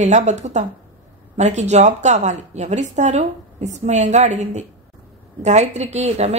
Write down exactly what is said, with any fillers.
ఎలా బతుకుతాం? మనకి జాబ్ కావాలి, ఎవరిస్తారు? విస్మయంగా అడిగింది. గాయత్రికి రమేష్